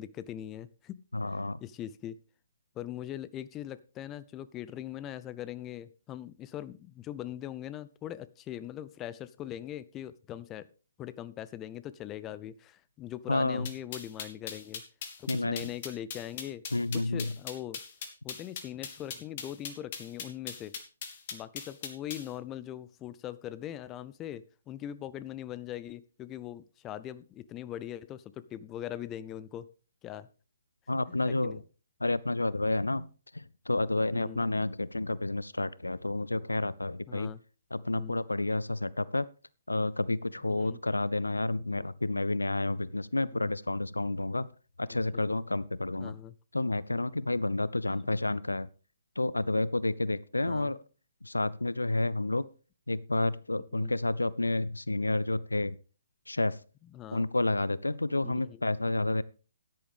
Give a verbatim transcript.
दिक्कत ही नहीं है हाँ। इस चीज़ की। पर मुझे ल- एक चीज़ लगता है ना, चलो केटरिंग में ना ऐसा करेंगे हम इस, और जो बंदे होंगे ना थोड़े अच्छे, मतलब फ्रेशर्स को लेंगे कि कम से थोड़े कम पैसे देंगे तो चलेगा अभी। जो पुराने हाँ होंगे वो डिमांड करेंगे, तो नहीं कुछ नए मैं नए को लेके आएंगे। हम्म हम्म कुछ हम्म। वो होते नहीं सीनियर्स को रखेंगे, दो तीन को रखेंगे उनमें से। बाकी सबको वही नॉर्मल जो फूड सर्व कर दें आराम से। उनकी भी पॉकेट मनी बन जाएगी, क्योंकि वो शादी अब इतनी बड़ी है तो सब तो टिप वगैरह भी देंगे उनको, क्या हाँ अपना है जो, कि नहीं। अरे अपना जो अद्वय है ना, तो अद्वय ने अपना हम्म। नया केटरिंग का बिजनेस स्टार्ट किया, तो मुझे वो कह रहा था कि भाई हाँ। अपना पूरा हम्म। बढ़िया सा सेटअप है, अ, कभी कुछ हो हम्म। करा देना यार, मैं अभी मैं भी नया आया हूँ बिजनेस में, पूरा डिस्काउंट डिस्काउंट दूंगा, अच्छे से अच्छा। कर दूंगा, कम पे कर दूंगा। हाँ। तो मैं कह रहा हूँ कि भाई बंदा तो जान पहचान का है, तो अद्वय को देके देखते हैं, हाँ। और साथ में जो है हम लोग एक बार अ, हम्म। उनके साथ जो अपने सीनियर जो थे शेफ, हाँ। उनको लगा देते हैं, तो जो हमें हम्म। पैसा ज़्यादा